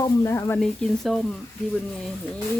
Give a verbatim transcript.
ส้มนะคะวันนี้กินส้มพี่บุญมีนี่